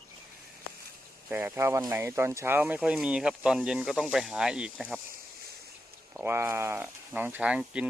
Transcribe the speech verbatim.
แต่ถ้าวันไหนตอนเช้าไม่ค่อยมีครับตอนเย็นก็ต้องไปหาอีกนะครับเพราะว่าน้องช้างกิน